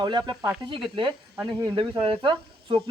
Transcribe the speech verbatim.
आपल्या पाठीशी घेतले आणि हे हिंदवी स्वराज्याचं स्वप्न